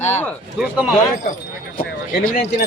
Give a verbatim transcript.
ఎనిమిది ఇంచిన